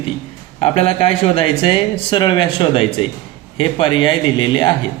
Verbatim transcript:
आपल्याला काय शोधायचंय? सरळ व्यास शोधायचंय. हे पर्याय दिलेले आहेत.